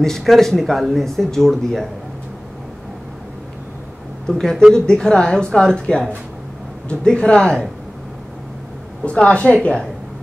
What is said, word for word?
निष्कर्ष निकालने से जोड़ दिया है। तुम कहते हो जो दिख रहा है उसका अर्थ क्या है, जो दिख रहा है उसका आशय क्या है।